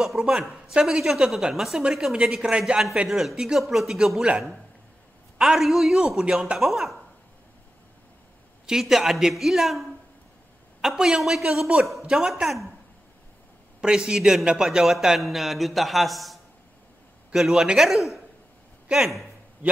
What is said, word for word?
perubahan. Saya bagi contoh tuan-tuan. Masa mereka menjadi kerajaan federal tiga puluh tiga bulan, R U U pun dia orang tak bawa. Cerita adib hilang. Apa yang mereka rebut? Jawatan. Presiden dapat jawatan uh, duta khas ke luar negara. Kan?